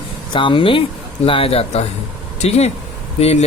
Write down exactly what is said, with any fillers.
काम में लाया जाता है। ठीक है, तो ये